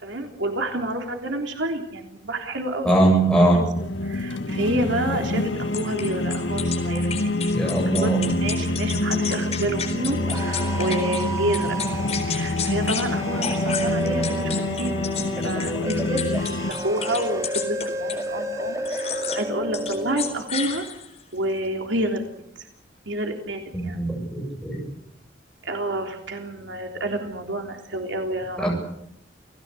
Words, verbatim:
تمام، والبحر معروف عندنا مش غالي، يعني البحر حلو قوي اه اه. مناسب. فهي بقى شافت اخوها بيغرق، اخوها الصغير يا الله. فضل ماشي ماشي محدش اخد باله منه وبيغرق. فهي طبعا اخوها كان صعبان عليها فمش هتسيبه، فنزلت راحت لاخوها وفضلت تعوم تعوم. عايز اقول لك طلعت اخوها و- وهي غرقت، هي غرقت ماتت يعني. اه فكان اتقلب الموضوع مأساوي قوي يا عمر.